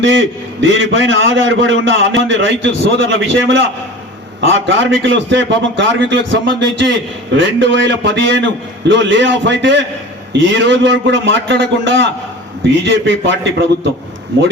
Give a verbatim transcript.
దీనిపైన ఆధారపడి ఉన్న అన్ని రైతు సోదరుల విషయంలో ఆ కార్మికులు వస్తే పాపం కార్మికులకు సంబంధించి రెండు వేల పదిహేనులో లే ఆఫ్ అయితే ఈ రోజు వరకు కూడా మాట్లాడకుండా బీజేపీ పార్టీ ప్రభుత్వం మోడీ